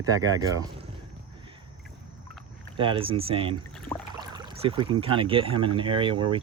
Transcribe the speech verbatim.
Let that guy go. That is insane. See if we can kind of get him in an area where we